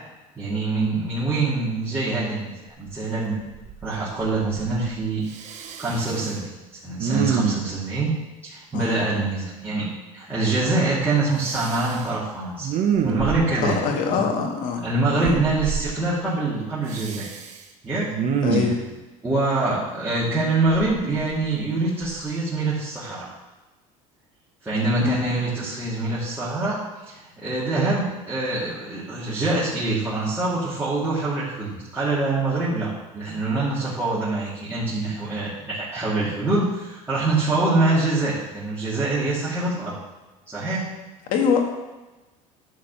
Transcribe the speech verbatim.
يعني من من وين جاي هذا؟ مثلا راح أقول لك مثلا في خمسة وسبعين سنة خمسة وسبعين بدأ النزاع. يعني الجزائر كانت مستعمرة من طرف فرنسا والمغرب كذلك. المغرب نال الاستقلال قبل قبل الجزائر. وكان المغرب يعني يريد تصفية ملف الصحراء. فعندما كان يريد تصفية ملف الصحراء ذهب جاءت إليه فرنسا وتفاوضوا حول الحدود. قال لها المغرب لا، نحن لن نتفاوض معك أنت حول الحدود، راح نتفاوض مع الجزائر لأن الجزائر هي صاحبة الأرض. صحيح؟ أيوة.